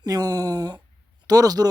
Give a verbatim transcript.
ನೀವು ತೋರಿಸಿದ್ರು